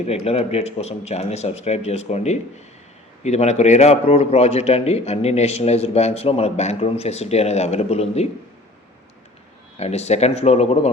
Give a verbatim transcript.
Regular updates కోసం ఛానల్ని subscribe చేసుకోండి. ఇది మనకు రేరా అప్రూవ్డ్ ప్రాజెక్ట్ అండి. అన్ని నేషనలైజ్డ్ బ్యాంక్స్లో మనకు బ్యాంక్ లోన్ ఫెసిలిటీ అనేది అవైలబుల్ ఉంది. అండ్ సెకండ్ ఫ్లోర్లో కూడా